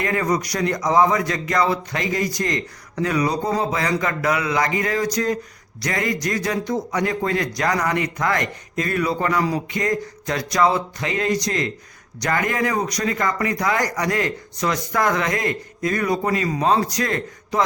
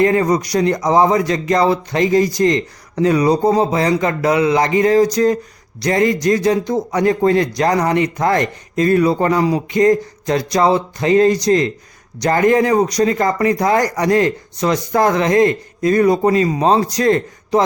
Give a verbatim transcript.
અને વૃક્ષોની અવાવર જગ્યાઓ થઈ ગઈ છે અને લોકોમાં ભયંકર ડર લાગી રહ્યો છે. ઝેરી જીવજંતુ અને કોઈને જાનહાનિ થાય એવી લોકોના મુખ્ય ચર્ચાઓ થઈ રહી છે. ઝાડી અને વૃક્ષોની કાપણી થાય અને સ્વચ્છતા રહે એવી લોકોની માંગ છે. તો